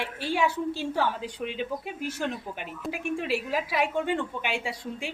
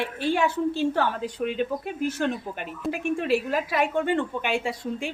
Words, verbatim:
এই আসন কিন্তু আমাদের শরীরের পক্ষে ভীষণ উপকারী। এটা কিন্তু রেগুলার ট্রাই করবেন, উপকারিতা শুনতে